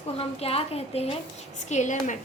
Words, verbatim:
को हम क्या कहते हैं, स्केलर मैट्रिक्स।